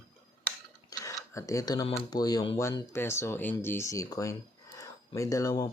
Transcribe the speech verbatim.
At ito naman po yung one peso N G C coin. May dalawang